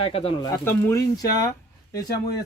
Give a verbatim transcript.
काय का जाणवलं आता मुळींच्या त्याच्यामुळे